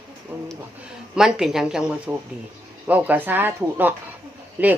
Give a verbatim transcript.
มันเป็นจังจังบ่โชคดีเว้ากะสาธุเนาะเลข